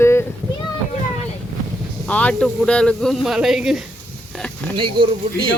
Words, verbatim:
ஆட்டு குடலுக்கும் மலைக்கு இன்னைக்கு ஒரு புட்டி